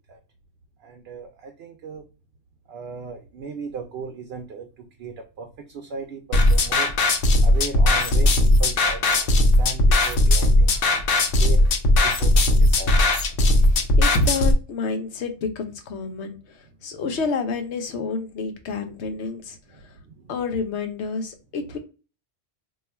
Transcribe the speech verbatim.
that. And uh, I think uh, uh, maybe the goal isn't uh, to create a perfect society, but uh, more aware on way people try to stand before reacting, care before deciding. If that mindset becomes common, social awareness won't need campaigns or reminders. It will